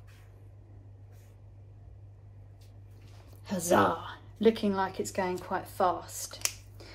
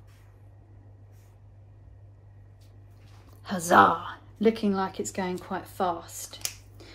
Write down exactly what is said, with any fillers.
Huzzah! Looking like it's going quite fast.